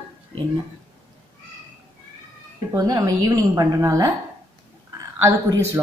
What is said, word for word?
எண்ணெய். இப்போ வந்து நம்ம ஈவினிங் பண்ணுறனால அதுக்குரிய ஸ்லோ